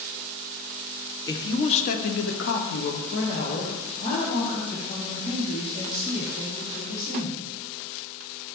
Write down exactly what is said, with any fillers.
If you will step into the coffee room for an hour, I'll walk up to Father Henry and see if they will take us in.